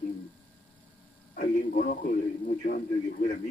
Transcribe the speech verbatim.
alguien conozco de mucho antes de que fuera mi